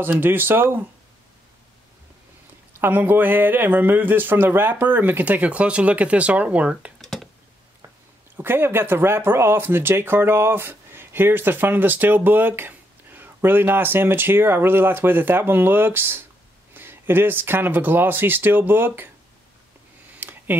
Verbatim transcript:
and do so. I'm going to go ahead and remove this from the wrapper and we can take a closer look at this artwork. Okay, I've got the wrapper off and the J-card off. Here's the front of the steelbook. Really nice image here. I really like the way that that one looks. It is kind of a glossy steelbook.